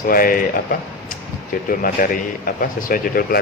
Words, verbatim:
sesuai apa judul materi apa sesuai judul pelajaran